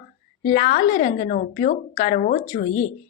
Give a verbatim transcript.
લાલ રંગનો ઉપયોગ કરવો જોઈએ.